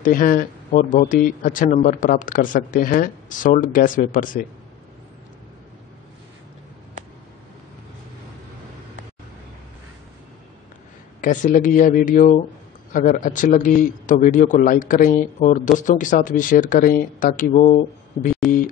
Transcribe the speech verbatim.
हैं और बहुत ही अच्छे नंबर प्राप्त कर सकते हैं सोल्ड गैस वेपर से। कैसी लगी यह वीडियो? अगर अच्छी लगी तो वीडियो को लाइक करें और दोस्तों के साथ भी शेयर करें ताकि वो भी